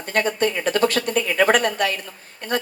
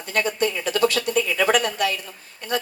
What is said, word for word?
അതിനകത്ത് ഇടതുപക്ഷത്തിന്റെ ഇടപെടൽ എന്തായിരുന്നു എന്ന്